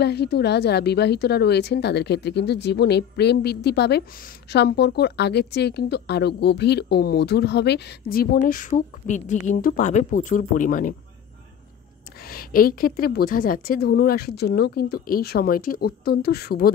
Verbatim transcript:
বিবাহিতরা যারা বিবাহিতরা রয়েছেন তাদের ক্ষেত্রে কিন্তু জীবনে প্রেম বৃদ্ধি পাবে, সম্পর্কর আগের চেয়ে কিন্তু আরও গভীর ও মধুর হবে, জীবনে সুখ বৃদ্ধি কিন্তু পাবে প্রচুর পরিমাণে। এই ক্ষেত্রে বোঝা যাচ্ছে ধনু রাশির জন্যও কিন্তু এই সময়টি অত্যন্ত শুভ